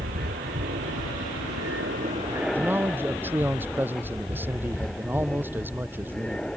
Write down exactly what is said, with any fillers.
The knowledge of Treon's presence in the vicinity had been almost as much as rumor.